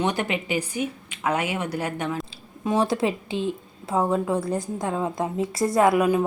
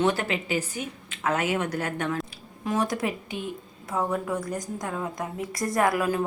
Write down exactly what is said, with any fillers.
మూత పెట్టేసి అలాగే వదిలేద్దామండి. మూత పెట్టి పావుగంట వదిలేసిన తర్వాత మిక్సీ జార్లోని